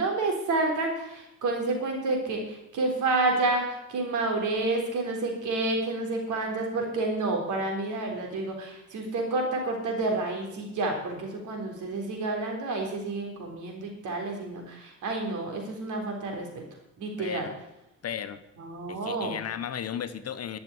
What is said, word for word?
No me salgan con ese cuento de que, que falla, que inmadurez, que no sé qué, que no sé cuántas, porque no, para mí la verdad, yo digo, si usted corta, corta de raíz y ya, porque eso cuando usted se sigue hablando, ahí se siguen comiendo y tales, y no, ay no, eso es una falta de respeto, Pero, literal. pero, es que ella nada No, más me dio un besito en,